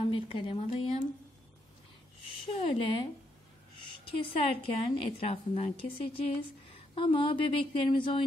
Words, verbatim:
Bir kalem alayım. Şöyle keserken etrafından keseceğiz. Ama bebeklerimiz oynarken